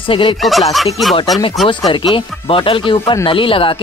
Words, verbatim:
cigarette को plastic की बोतल में खोस करके बोतल के ऊपर नली लगा के